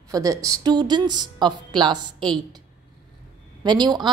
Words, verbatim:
for the students of class eight. When you